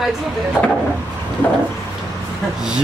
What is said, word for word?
I told it.